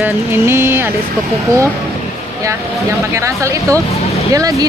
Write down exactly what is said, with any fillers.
Dan ini adik sepupuku ya, yang pakai ransel itu, dia lagi